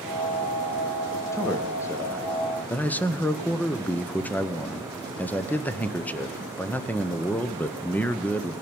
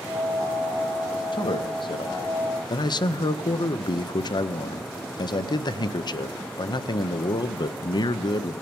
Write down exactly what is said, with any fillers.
Tell her, said I, that I sent her a quarter of beef which I won, as I did the handkerchief, by nothing in the world but mere good